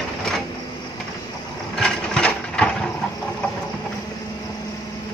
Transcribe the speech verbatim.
(no speech)